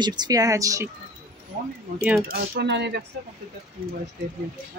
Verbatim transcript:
جبت فيها هذا الشيء. بيان طون انيفرسير اون بوتيتر كون واش